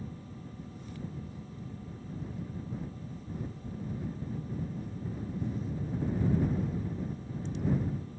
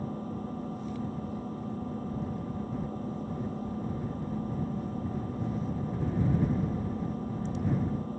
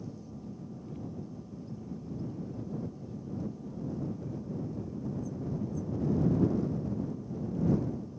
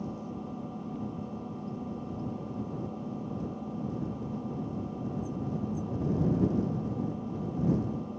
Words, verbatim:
(no speech)